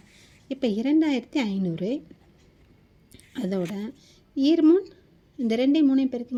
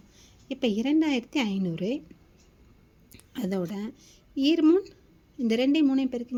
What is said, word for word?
இப்போ இரண்டாயிரத்தி ஐநூறு அதோட ஈர்முன் இந்த ரெண்டையும் மூணையும் பெருக்குங்க.